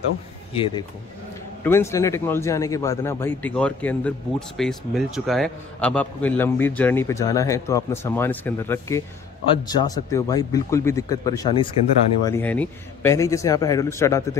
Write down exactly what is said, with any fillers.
तो ये देखो ट्विन सिलेंडर टेक्नोलॉजी आने के बाद ना भाई टिगोर के अंदर बूट स्पेस मिल चुका है। अब आपको कोई लंबी जर्नी पे जाना है तो अपना सामान इसके अंदर रख के और जा सकते हो भाई, बिल्कुल भी दिक्कत परेशानी इसके अंदर आने वाली है नहीं। पहले ही जैसे यहाँ पे हाइड्रोलिक स्टार्ट आते थे